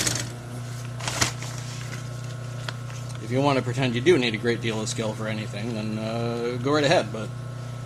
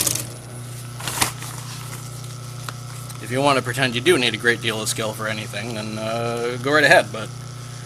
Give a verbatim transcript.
If you want to pretend you do need a great deal of skill for anything, then uh, go right ahead, but